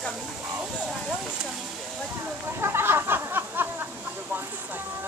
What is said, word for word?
Coming. Oh, that was coming. But you know what? The one side.